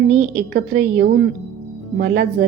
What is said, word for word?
एकत्र येऊन मला